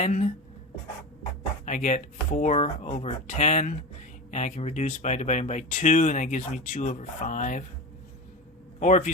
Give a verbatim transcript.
ten, I get four over ten, and I can reduce by dividing by two, and that gives me two over five. Or if you